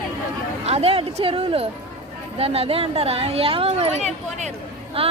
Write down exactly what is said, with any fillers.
అదే అటు చెరువులు దాన్ని అదే అంటారా? ఏమో మరి